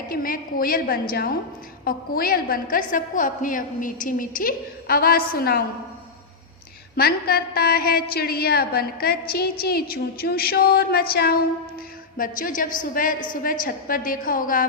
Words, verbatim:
कि मैं कोयल बन जाऊं और कोयल बनकर सबको अपनी मीठी मीठी आवाज़ सुनाऊं। मन करता है चिड़िया बनकर ची ची चूं चूं शोर मचाऊं। बच्चों, जब सुबह सुबह छत पर देखा होगा